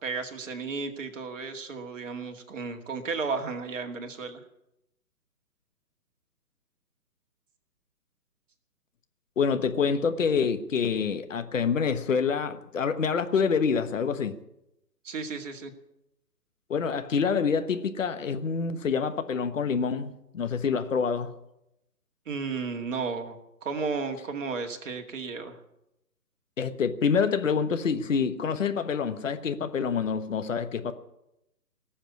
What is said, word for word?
pega su cenita y todo eso, digamos, ¿con, con qué lo bajan allá en Venezuela? Bueno, te cuento que, que acá en Venezuela, hab- me hablas tú de bebidas, algo así. Sí, sí, sí, sí. Bueno, aquí la bebida típica es un, se llama papelón con limón. No sé si lo has probado. Mm, no, ¿cómo, cómo es? ¿Qué, qué lleva? Este, primero te pregunto si, si conoces el papelón. ¿Sabes qué es papelón o no, no sabes qué es papelón?